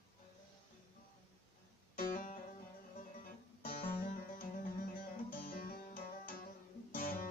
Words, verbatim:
(no speech)